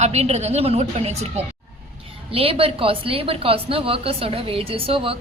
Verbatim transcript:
அப்படின்றது வந்து நம்ம நோட் பண்ணி வச்சிருப்போம். Labour cost labour காஸ்ட்னா ஒர்க்கர்ஸோட wages. So work